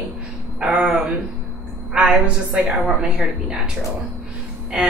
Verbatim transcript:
Um, I was just like, I want my hair to be natural. And